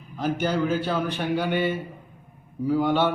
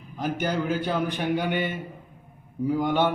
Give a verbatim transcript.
आणि त्या व्हिडिओच्या अनुषंगाने मी मला